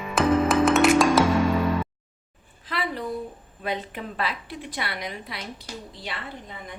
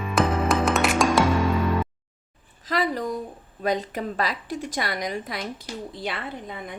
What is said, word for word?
Hello, welcome back to the channel. Thank you ಯಾರೆಲ್ಲ ನನ್ನ